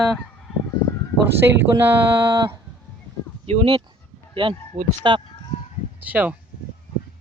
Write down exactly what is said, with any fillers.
for sale ko na unit. Yan, wood stock. Ito siya oh.